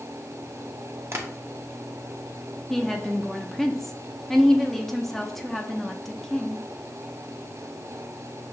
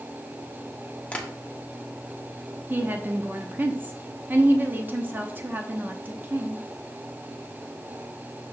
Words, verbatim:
He had been born a prince, and he believed himself to have been elected king.